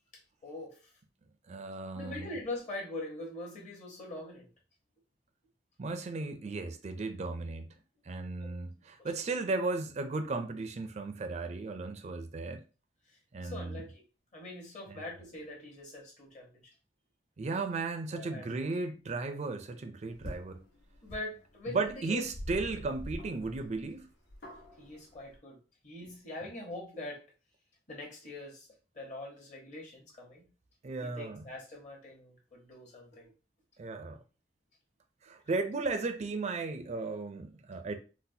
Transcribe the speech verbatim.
Oh, in the middle Um, it was quite boring because Mercedes was so dominant. Mercenary, yes, they did dominate, and but still there was a good competition from Ferrari. Alonso was there, He's so and unlucky. I mean, it's so bad to say that he just has two championships. yeah, man, such a Bad. great driver, such a great driver. But I mean, the But thing is, he's still competing. Would you believe? he is quite good. He's having a hope that the next years, that all these regulations coming, he thinks Yeah, Aston Martin could do something. yeah. Red Bull as a team, I um, uh, I